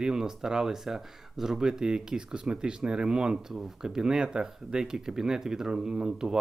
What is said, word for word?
Рівно старалися зробити якийсь косметичний ремонт в кабінетах, деякі кабінети відремонтували.